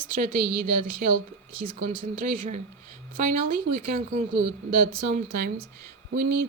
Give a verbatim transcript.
strategy that help his concentration. Finally, we can conclude that sometimes we need